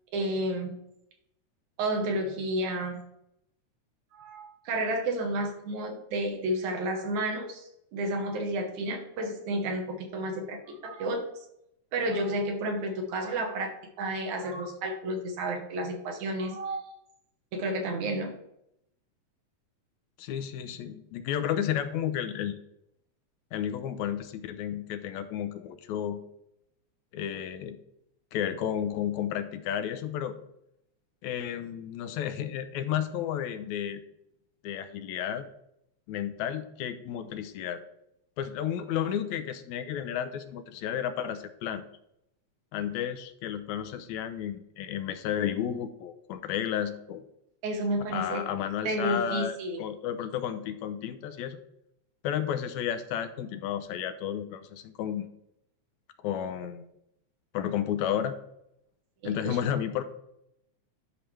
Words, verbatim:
eh, odontología, carreras que son más como de, de usar las manos, de esa motricidad fina, pues necesitan un poquito más de práctica que otras. Pero yo sé que, por ejemplo, en tu caso, la práctica de hacer los cálculos, de saber que las ecuaciones, yo creo que también, ¿no? Sí, sí, sí. Y que Yo creo que sería como que el, el- el único componente sí que, ten- que tenga como que mucho eh, que ver con, con, con practicar y eso, pero eh, no sé, es más como de, de, de agilidad mental que motricidad. Pues un- lo único que, que se tenía que tener antes motricidad era para hacer planos. Antes que los planos se hacían en, en mesa de dibujo, con, con reglas, con, Eso me parece a, a mano re alzada, difícil. o, o de pronto con, ti- con tintas y eso. Pero pues eso ya está descontinuado, o sea, ya todos los planos se hacen con, con, por computadora. Sí, Entonces, uy, bueno, a mí por,